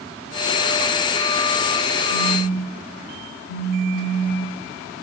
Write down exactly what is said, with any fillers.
(no speech)